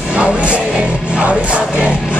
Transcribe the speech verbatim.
Are we fading? Are we fucking?